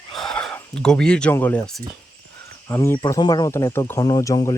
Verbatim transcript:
গভীর জঙ্গলে আছি আমি প্রথমবারের মতন এত ঘন জঙ্গলে